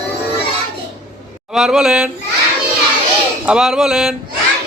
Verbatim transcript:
আবার বলেন, আবার বলেন।